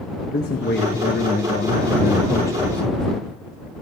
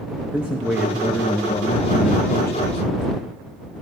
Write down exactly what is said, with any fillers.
This is where you're running on the